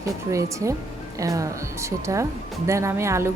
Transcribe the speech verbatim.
রয়েছে সেটা দেন আমি আলু